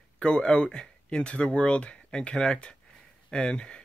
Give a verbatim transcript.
go out into the world and connect and